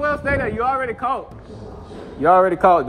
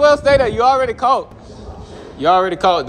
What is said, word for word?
Well, stay there. You already caught. You already caught.